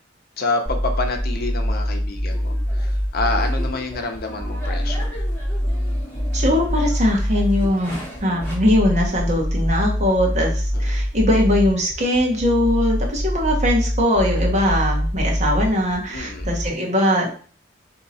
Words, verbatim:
Sa pagpapanatili ng mga kaibigan mo. Ah, ano naman yung naramdaman mong pressure? Siguro para sa'kin yung, ah, ngayon nasa adulting na ako ta's iba-iba yung schedule, tapos yung mga friends ko yung iba may asawa na, Mm. ta's yung iba